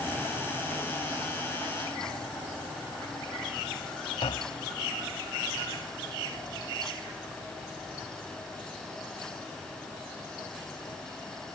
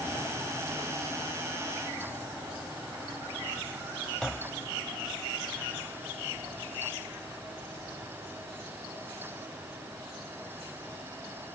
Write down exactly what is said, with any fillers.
(no speech)